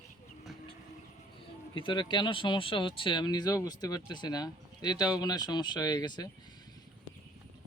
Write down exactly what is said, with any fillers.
ভিতরে কেন সমস্যা হচ্ছে আমি নিজেও বুঝতে পারতেছি না। এটাও মনে হয় সমস্যা হয়ে গেছে।